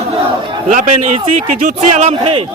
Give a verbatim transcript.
là bên ý chí cái chút xe làm thế